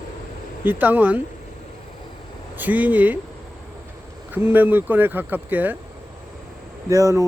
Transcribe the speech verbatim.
이 땅은 주인이 금매물권에 가깝게 내어놓은